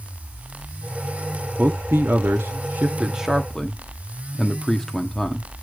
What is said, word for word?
Both the others shifted sharply, and the priest went on.